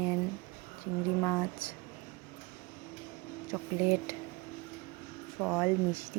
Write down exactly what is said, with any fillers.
চিংড়ি মাছ, চকলেট, ফল, মিষ্টি